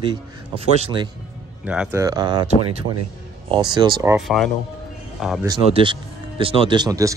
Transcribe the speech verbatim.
The unfortunately, you know, after uh, twenty twenty, all sales are final. Um, there's no dish, there's no additional discount.